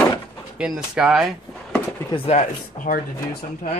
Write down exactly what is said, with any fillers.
in the sky, because that is hard to do sometimes.